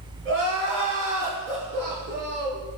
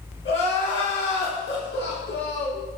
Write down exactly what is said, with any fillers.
(no speech)